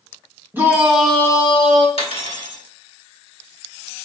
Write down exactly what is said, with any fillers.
Gol!